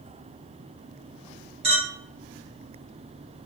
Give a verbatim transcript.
(no speech)